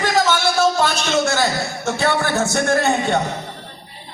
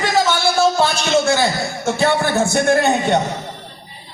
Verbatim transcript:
मैं मान लेता हूँ पांच किलो दे रहे हैं, तो क्या अपने घर से दे रहे हैं क्या?